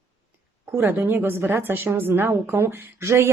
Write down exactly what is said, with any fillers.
Kura do niego zwraca się z nauką, że